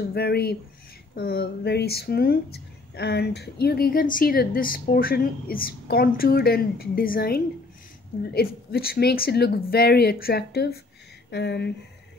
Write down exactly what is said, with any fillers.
very uh, very smooth, and you, you can see that this portion is contoured and designed, it, which makes it look very attractive. Um,